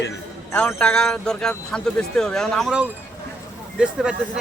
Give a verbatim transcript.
এখন টাকা দরকার, ধান তো বেচতে হবে। এখন আমরাও বেচতে পারতেছি না।